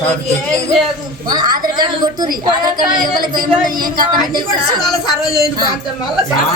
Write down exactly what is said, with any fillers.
Aadhaar card కొట్టుర్రి Aadhaar card ఎవరికి ఏం కాదు